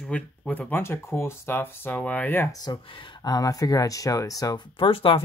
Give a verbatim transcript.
with with a bunch of cool stuff. So uh, yeah, so um, I figured I'd show it. So first off,